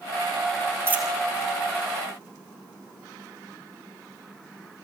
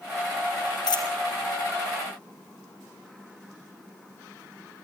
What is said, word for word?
(no speech)